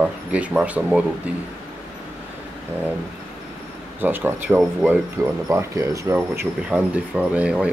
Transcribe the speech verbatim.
Gauge Master Model D. Um, it's actually got a twelve volt output on the back of it as well, which will be handy for uh, like